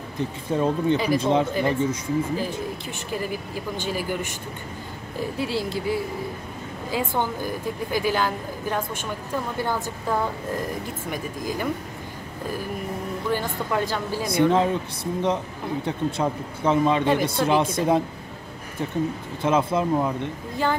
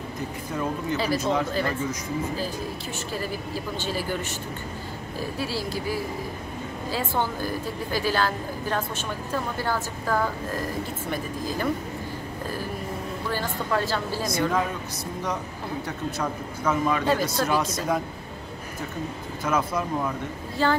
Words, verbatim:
teklifler oldu mu? Yapımcılarla evet, evet. görüştünüz mü? iki üç kere bir yapımcıyla görüştük. Dediğim gibi en son teklif edilen biraz hoşuma gitti ama birazcık daha gitmedi diyelim. Burayı nasıl toparlayacağımı bilemiyorum. Senaryo kısmında Hı. bir takım çarpıklıklar vardı evet, ya da sizi rahatsız eden bir takım taraflar mı vardı? Yani